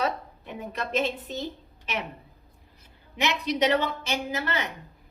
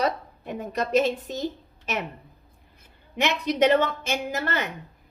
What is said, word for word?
and then kopyahin si M. Next, yung dalawang N naman.